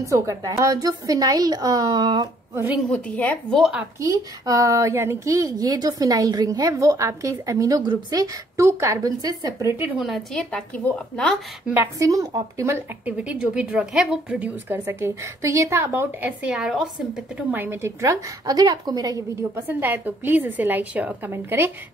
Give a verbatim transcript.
Show करता है। जो फिनाइल रिंग होती है वो आपकी यानी कि ये जो फिनाइल रिंग है वो आपके इस अमीनो ग्रुप से टू कार्बन से सेपरेटेड होना चाहिए ताकि वो अपना मैक्सिमम ऑप्टिमल एक्टिविटी जो भी ड्रग है वो प्रोड्यूस कर सके। तो ये था about S A R of सिंपैथेटोमाइमेटिक drug. अगर आपको मेरा ये वीडियो पसंद आए तो प्लीज इसे लाइक शेयर और कमेंट करें।